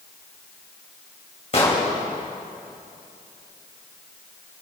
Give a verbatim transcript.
(no speech)